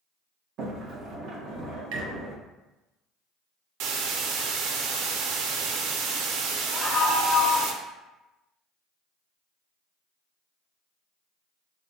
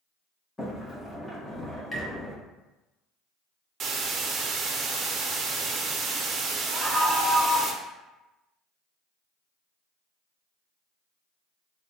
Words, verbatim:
(no speech)